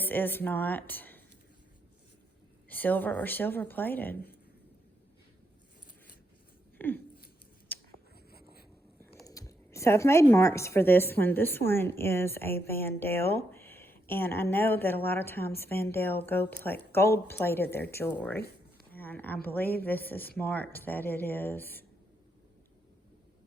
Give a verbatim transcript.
This is not silver or silver plated. Hmm. So I've made marks for this one. This one is a Vandal. And I know that a lot of times Vandal gold plated their jewelry. And I believe this is marked that it is